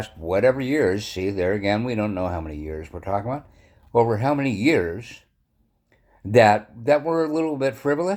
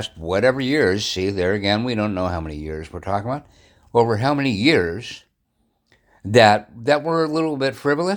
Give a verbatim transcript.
whatever years, see, there again, we don't know how many years we're talking about, over how many years that that were a little bit frivolous.